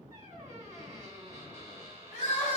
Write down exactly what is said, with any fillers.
(no speech)